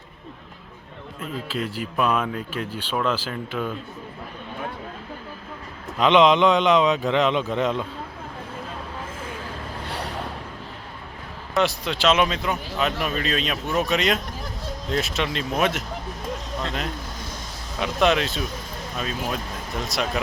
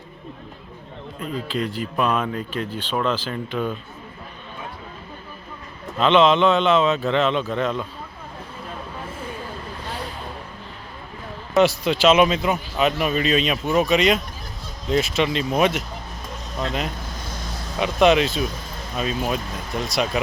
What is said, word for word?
એક કેજી પાન, એક KG soda centre. હાલો હાલો એલા હવે ઘરે હાલો ઘરે હાલો. બસ તો ચાલો મિત્રો, આજનો વિડીયો અહીંયા પૂરો કરીએ. લેસ્ટરની મોજ અને કરતા રહીશું આવી મોજને જલસા કર